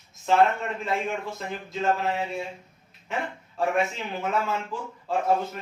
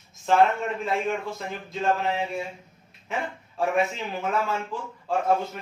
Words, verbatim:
सारंगगढ़ भिलाईगढ़ को संयुक्त जिला बनाया गया है, है ना। और वैसे ही मोहला मानपुर और अब उसमें